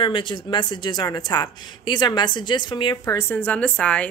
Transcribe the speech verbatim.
messages are on the top. These are messages from your persons on the side.